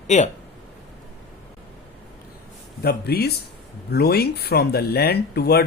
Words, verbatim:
air. The breeze blowing from the land towards